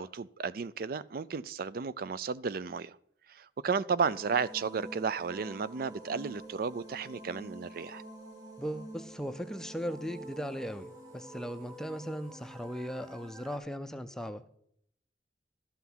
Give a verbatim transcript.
أو طوب قديم كده ممكن تستخدمه كمصد للمية. وكمان طبعا زراعة شجر كده حوالين المبنى بتقلل التراب وتحمي كمان من الرياح. بص، هو فكرة الشجر دي جديدة عليا أوي، بس لو المنطقة مثلا صحراوية أو الزراعة فيها مثلا صعبة.